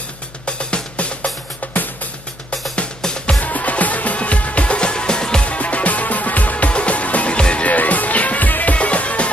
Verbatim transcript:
bitecek.